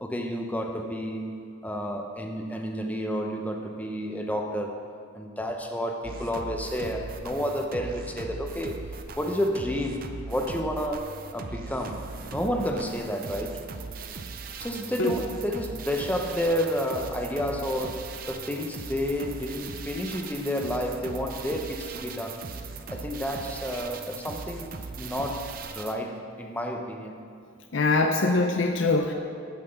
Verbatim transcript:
Okay, you got to be uh, in, an engineer or you got to be a doctor, and that's what people always say, and no other parent will say that. Okay, what is your dream, what you wanna uh, become? No one can say that, right? Just they don't, they just brush up their uh, ideas or the things they didn't finish it in their life, they want their kids to be done. I think that's, uh, that's something not right in my opinion. Absolutely true.